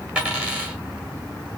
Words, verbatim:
(no speech)